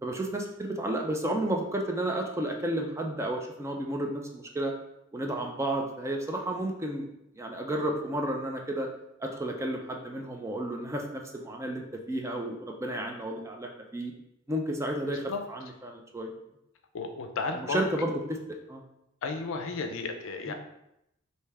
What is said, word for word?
فباشوف ناس كتير بتعلّق، بس عمري ما فكّرت إن أنا أدخل أكلّم حد أو أشوف إن هو بيمُر بنفس المشكلة وندعم بعض، فهي بصراحة ممكن يعني أجرّب في مرّة إن أنا كده أدخل أكلّم حد منهم وأقول له إن أنا في نفس المعاناة اللي أنت فيها وربنا يعيننا والله على اللي إحنا فيه، ممكن ساعتها ده يخفِّف عني بالضبط. فعلًا شوية. و وأنت عارف المشاركة برضه برضه بتفرق، آه. أيوه هي ديّة، ي إمم.